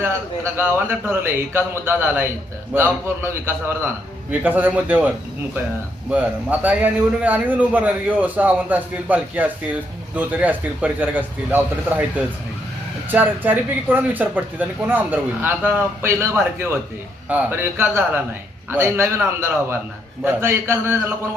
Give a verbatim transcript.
गावांना ठरवलंय एकाच मुद्दा झाला इथं, गाव पूर्ण विकासावर जाणार, विकासाच्या मुद्द्यावर. बरं, मग आता या निवडणुकीत आणि जण उभारणार की सावंत असतील, बालकी असतील, धोतरे असतील, परिचारक असतील, अवतरे तर आहेतच. चार चारीपैकी कोणाला विचार पडतील आणि कोणा आमदार होईल? आता पहिलं भारतीय होते पण विकास झाला नाही, आता नवीन आमदार उभारणार, त्याचा एकाच त्याला कोण